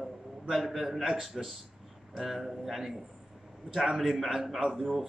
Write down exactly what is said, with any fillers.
بل بالعكس بس يعني متعاملين مع مع الضيوف